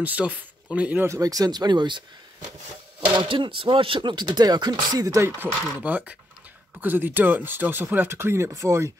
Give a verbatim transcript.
and stuff on it, you know, if that makes sense. But anyways, I didn't, when I looked at the date, I couldn't see the date properly on the back because of the dirt and stuff, so I'll probably have to clean it before I